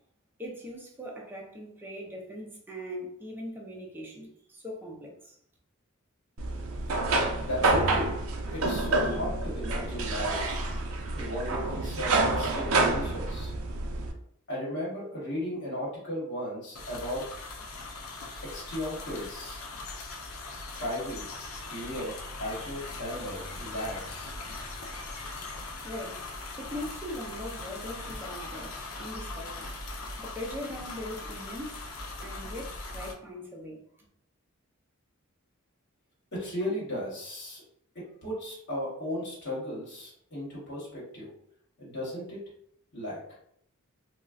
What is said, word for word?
It's used for attracting prey, defense, and even communication. So complex. That's so true. It's so hard to imagine that evolving in such extreme conditions. I remember reading an article once about Extiopes thriving near hydrothermal vents. Right. It makes you wonder what else is out there in this cosmos. The pressure that there is immense, and yet life finds a way. It really does. It puts our own struggles into perspective, doesn't it? Like,